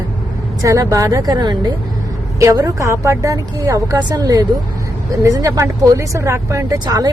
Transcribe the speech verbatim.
చాలా బాధాకరం అండి. ఎవరు కాపాడడానికి అవకాశం లేదు. నిజం చెప్పాలంటే పోలీసులు రాకపోయింటే చాలా